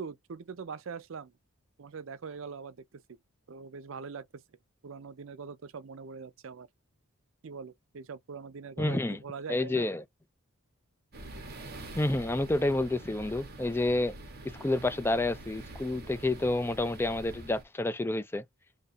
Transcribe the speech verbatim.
তো ছুটিতে তো বাসায় আসলাম, তোমার সাথে দেখা হয়ে গেল আবার দেখতেছি। তো বেশ ভালোই লাগতেছে, পুরানো দিনের কথা তো সব মনে পড়ে যাচ্ছে আমার। কি বলো, এই সব পুরানো দিনের হম কথা কি হম ভোলা যায়, এই তাই যে না? হম হম আমি তো ওটাই বলতেছি বন্ধু। এই যে স্কুলের পাশে দাঁড়ায় আছি, স্কুল থেকেই তো মোটামুটি আমাদের যাত্রাটা শুরু হয়েছে।